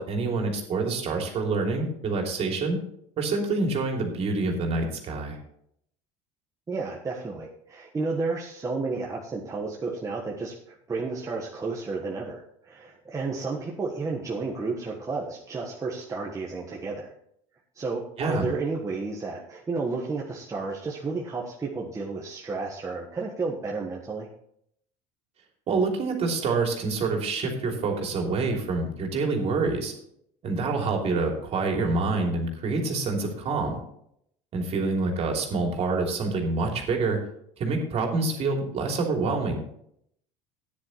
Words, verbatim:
anyone explore the stars for learning, relaxation, or simply enjoying the beauty of the night sky. Yeah, definitely. You know, there are so many apps and telescopes now that just bring the stars closer than ever. And some people even join groups or clubs just for stargazing together. So, are Yeah. there any ways that, you know, looking at the stars just really helps people deal with stress or kind of feel better mentally? While looking at the stars can sort of shift your focus away from your daily worries, and that'll help you to quiet your mind and creates a sense of calm. And feeling like a small part of something much bigger can make problems feel less overwhelming.